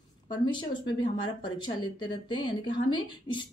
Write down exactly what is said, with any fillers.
परमेश्वर उसमें भी हमारा परीक्षा लेते रहते हैं, यानी कि हमें